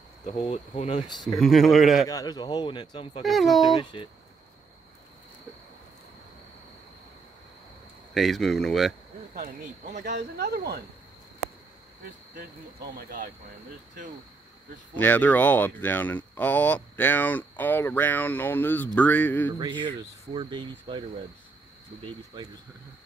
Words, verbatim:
The whole whole nother story. Look at that. God, there's a hole in it. Something fucking flew through this shit. Hey, he's moving away. This is kind of neat. Oh my God, there's another one. There's, there's, oh my God, Clem. There's two. There's four. Yeah, they're all up, down, and all up, down, all around on this bridge. But right here, there's four baby spider webs. Two baby spiders.